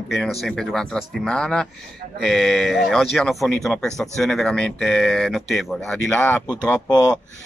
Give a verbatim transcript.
impegnano sempre durante la settimana e oggi hanno fornito una prestazione veramente notevole, al di là purtroppo